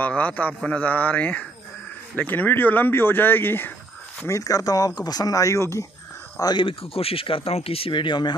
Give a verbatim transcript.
बागात आपको नज़र आ रहे हैं, लेकिन वीडियो लंबी हो जाएगी। उम्मीद करता हूँ आपको पसंद आई होगी। आगे भी कोशिश करता हूँ कि इसी वीडियो में